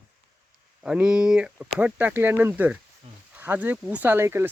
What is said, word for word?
आणि खत टाकल्यानंतर हा जो एक ऊस आला इकडे